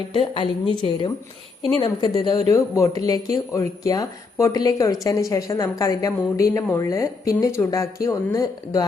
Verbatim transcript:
ായിട്ട് അലിഞ്ഞു ചേരും. ഇനി നമുക്കിത് ഒരു ബോട്ടിലേക്ക് ഒഴിക്കുക. ബോട്ടിലേക്ക് ഒഴിച്ചതിന് ശേഷം നമുക്ക് അതിൻ്റെ മൂടീൻ്റെ മുകളിൽ പിന്നെ ചൂടാക്കി ഒന്ന്